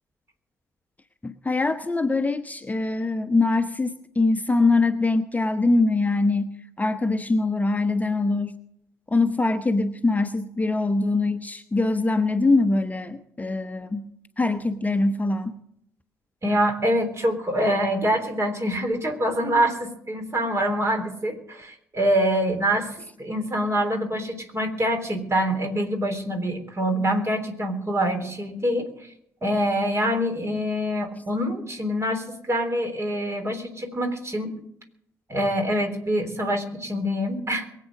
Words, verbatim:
Hayatında böyle hiç e, narsist insanlara denk geldin mi? Yani arkadaşın olur, aileden olur. Onu fark edip narsist biri olduğunu hiç gözlemledin mi böyle e, hareketlerini falan? Ya evet çok e, gerçekten çevrede çok fazla narsist insan var maalesef. E, narsist insanlarla da başa çıkmak gerçekten e, belli başına bir problem. Gerçekten kolay bir şey değil. E, yani e, onun için narsistlerle e, başa çıkmak için e, evet bir savaş içindeyim.